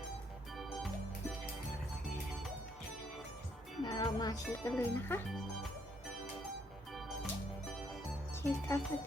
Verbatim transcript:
เรามาเช็คกันเลยนะคะเช็คค่าส